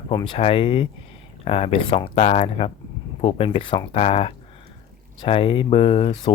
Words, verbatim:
ผมใช้เบ็ดสองตานะครับผูกเป็นเบ็ดสองตาใช้เบอร์